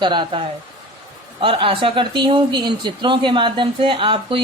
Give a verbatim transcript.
कराता है। और आशा करती हूँ कि इन चित्रों के माध्यम से आपको